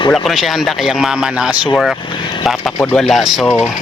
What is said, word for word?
wala ko na siya handa kayang mama na as work, papa pod wala, so